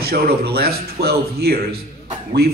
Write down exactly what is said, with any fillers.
showed over the last twelve years, we've